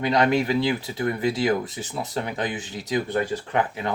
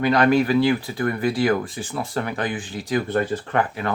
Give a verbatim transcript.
I mean, I'm even new to doing videos. It's not something I usually do because I just crack, you know.